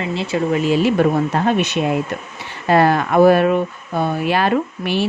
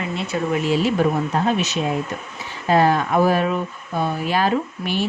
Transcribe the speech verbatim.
ಅರಣ್ಯ ಚಳುವಳಿಯಲ್ಲಿ ಬರುವಂತಹ ವಿಷಯ ಆಯಿತು. ಅವರು ಯಾರು ಮೇನ್